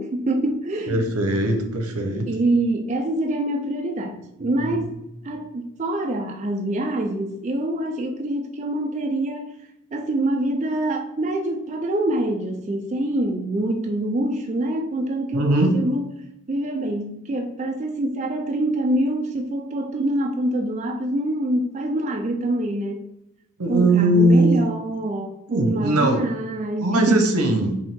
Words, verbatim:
Perfeito, perfeito. E essa seria a minha prioridade. Mas Uhum. a- fora as viagens, eu acho, eu acredito que eu manteria assim uma vida médio, padrão médio, assim, sem muito luxo, né? Contando que eu Uhum. consigo viver bem. Porque, para ser sincera, trinta mil, se for pôr tudo na ponta do lápis, não, não faz milagre também, né? Com um carro Hum, melhor, com uma não, mas viagem. assim.